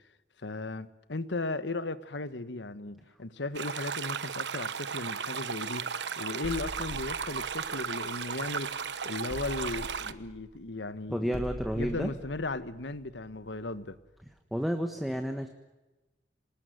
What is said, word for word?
فانت ايه رأيك في حاجة زي دي؟ يعني انت شايف ايه الحاجات اللي ممكن تأثر على الطفل من حاجة زي دي؟ وايه اللي اصلا بيوصل الطفل انه يعمل اللي هو ال... ي- يعني تضييع الوقت الرهيب يفضل ده. مستمر على الادمان بتاع الموبايلات ده؟ والله بص، يعني انا